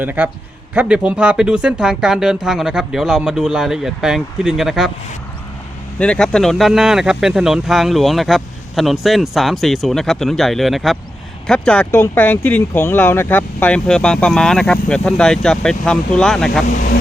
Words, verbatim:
นะครับครับเดี๋ยวผมพาไปดูเส้นทางการเดินทางก่อนนะครับเดี๋ยวเรามาดูรายละเอียดแปลงที่ดินกันนะครับนี่นะครับถนนด้านหน้านะครับเป็นถนนทางหลวงนะครับถนนเส้นสามสี่ศูนย์นะครับถนนใหญ่เลยนะครับครับจากตรงแปลงที่ดินของเรานะครับไปอำเภอบางปะมานะครับเผื่อท่านใดจะไปทำธุระนะครับ